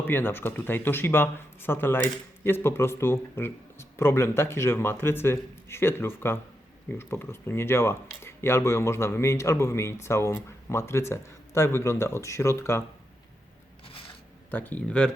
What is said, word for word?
na przykład tutaj Toshiba Satellite, jest po prostu problem taki, że w matrycy świetlówka już po prostu nie działa i albo ją można wymienić, albo wymienić całą matrycę. Tak wygląda od środka taki inwerter.